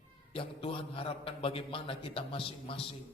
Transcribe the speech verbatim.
Yang Tuhan harapkan bagaimana kita masing-masing